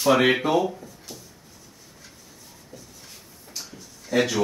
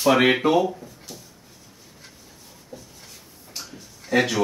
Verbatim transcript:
Pareto, Edgeworth.